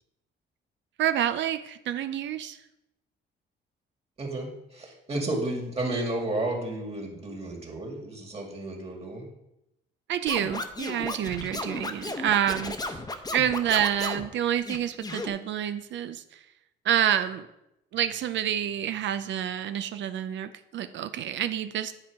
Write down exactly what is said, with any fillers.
For about, like, nine years. Okay. And so do you I mean, overall, do you en do you enjoy it? Is it something you enjoy doing? I do. Yeah, I do enjoy doing it. Um, and the the only thing is with the deadlines is, um, like, somebody has a initial deadline, they're like, "Okay, I need this